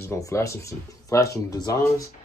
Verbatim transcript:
Just gonna flash some, flash some designs.